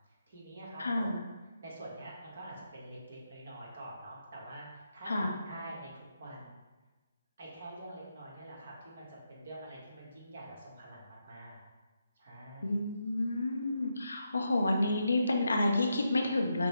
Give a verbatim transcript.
ทีนี้อะครับค่ผม ะ ในส่วนเนี้ยมันก็อาจจะเป็นเล็ก ๆ น้อย ๆ ก่อนเนาะ แต่ว่าถ้าค่ทะ ำได้ในทุกวัน ไอ้แค่เรื่องเล็กน้อยเนี่ยแหละครับ ที่มันจะเป็นเรื่องอะไรที่มันยิ่งใหญ่และทรงพลังมาก ๆ ใชอื่ ม โอ้โฮ วันนี้นี่เป็นอะไรที่คิดไม่ถึงเลย